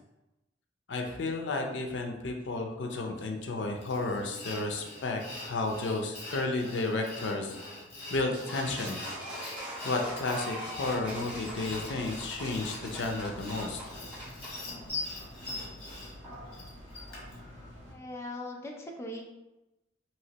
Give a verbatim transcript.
I feel like even people who don't enjoy horror still respect how those early directors built tension. What classic horror movie do you think changed the genre the most? Well, that's a great